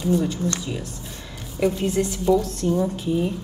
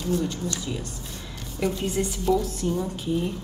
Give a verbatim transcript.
nos últimos dias. Eu fiz esse bolsinho aqui